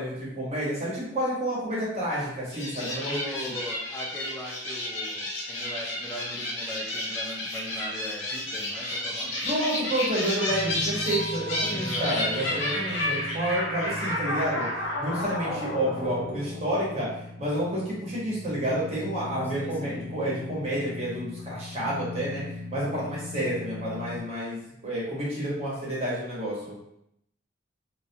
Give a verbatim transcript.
entre comédia, sabe? Tipo quase como uma comédia trágica, assim, sabe? O, aquele lá que o, o moleque, o melhor amigo do moleque, o imaginário é Hitler, não é? Qual é o nome? Não, não, não, eu lembro, eu sei, exatamente, cara. Joga assim, tá ligado? Não necessariamente, óbvio, alguma coisa histórica, mas alguma coisa que puxa disso, tá ligado? Tem uma, a ver com comédia, é de comédia, que é do descrachado até, né? Mas uma parada mais séria também, uma parada mais, mais é, cometida com a seriedade do negócio.